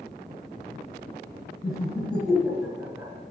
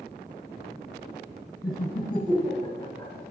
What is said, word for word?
(no speech)